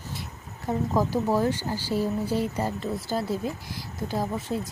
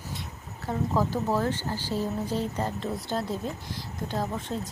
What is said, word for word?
কারণ কত বয়স আর সেই অনুযায়ী তার ডোজটা দেবে। তো এটা অবশ্যই